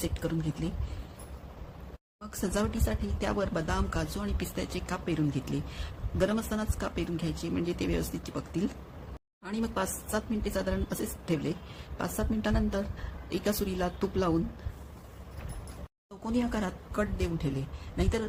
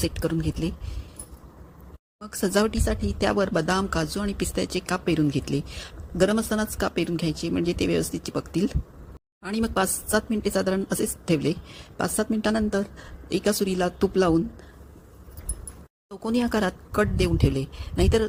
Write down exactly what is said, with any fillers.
Set करून घेतले. मग सजावटीसाठी त्यावर बदाम, काजू आणि पिस्त्याचे काप पेरून घेतले. गरम असतानाच काप पेरून घ्यायचे म्हणजे ते व्यवस्थित चिपकतील. आणि मग पाच सात मिनिटे साधारण असेच ठेवले. पाच सात मिनिटानंतर एका सुरीला तूप लावून चौकोनी आकारात कट देऊन ठेवले. नाहीतर